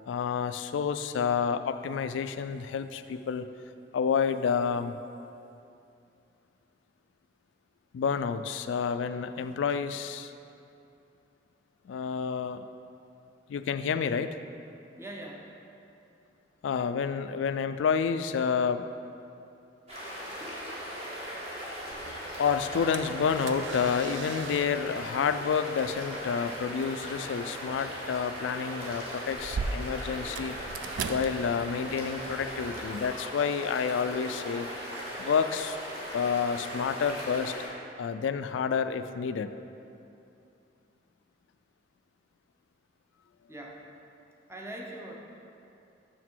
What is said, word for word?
Uh, source uh, optimization helps people avoid um, burnouts. Uh, when employees, uh, you can hear me, right? Uh, when when employees uh, or students burn out, uh, even their hard work doesn't uh, produce results. Smart uh, planning uh, protects emergency while uh, maintaining productivity. That's why I always say works uh, smarter first, uh, then harder if needed. Yeah, I like your